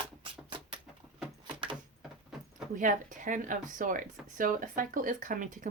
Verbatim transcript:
We have Ten of Swords. So a cycle is coming to